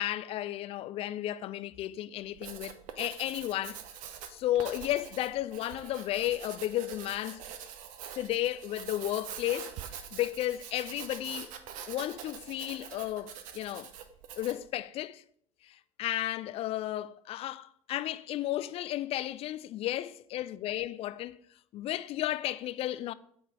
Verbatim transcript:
and uh, you know when we are communicating anything with a- anyone. So yes, that is one of the very uh, biggest demands today with the workplace, because everybody wants to feel uh, you know respected. And uh, uh, I mean, emotional intelligence, yes, is very important with your technical knowledge.